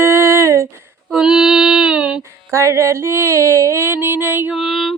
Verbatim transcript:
உன் கழலே நினையும்